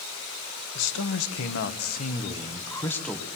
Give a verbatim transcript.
The stars came out singly in crystal